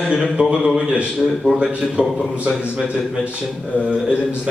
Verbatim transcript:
Günüm dolu dolu geçti. Buradaki toplumumuza hizmet etmek için elimizden